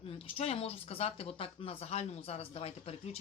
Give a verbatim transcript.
Що я можу сказати отак на загальному зараз, давайте переключимо.